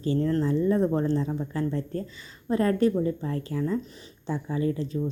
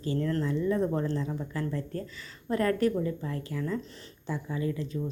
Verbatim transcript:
സ്കിന്നിന് നല്ലതുപോലെ നിറം വെക്കാൻ പറ്റിയ ഒരു അടിപൊളി പായ്ക്കാണ് തക്കാളിയുടെ ജ്യൂസ്.